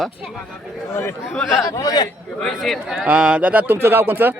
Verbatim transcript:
दादा तुमचं गाव कोणतं?